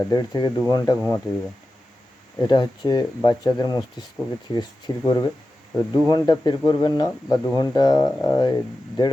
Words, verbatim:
দেড় থেকে দু ঘন্টা ঘুমাতে দেবেন। এটা হচ্ছে বাচ্চাদের মস্তিষ্ককে স্থির করবে। দু ঘন্টা পের করবেন না, বা দু ঘন্টা দেড়